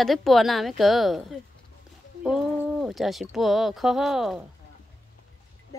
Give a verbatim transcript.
Tới bùa nào mới cỡ. Ô, chả chỉ bùa khó.